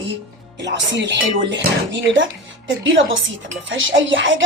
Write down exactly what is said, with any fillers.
ايه العصير الحلو اللي احنا عاملينه ده، تتبيله بسيطه ما فيهاش اي حاجه.